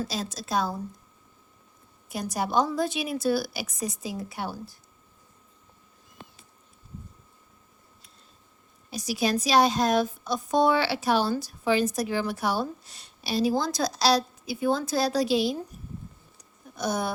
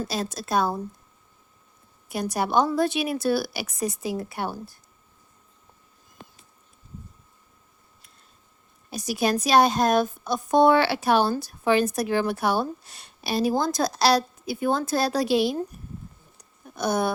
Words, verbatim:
add account. You can tap on login into existing account. As you can see, I have a four account for Instagram account, and you want to add if you want to add again uh